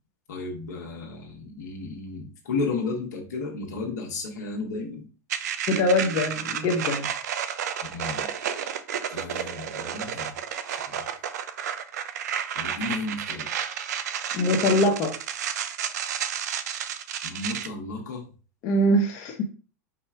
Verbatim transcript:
طيب آه، م- في كل رمضان متأكدة متواجدة على الساحة يعني دايما؟ متواجدة جدا. مم. طيب لا، طب اديني هنت كده. مطلقة. مطلقة. مم.